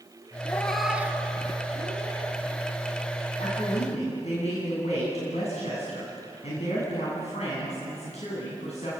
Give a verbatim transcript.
After leaving, they made their way to Westchester and there found friends and security for several